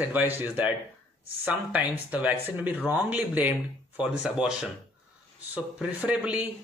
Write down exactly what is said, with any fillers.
advice is that sometimes the vaccine may be wrongly blamed for this abortion. So preferably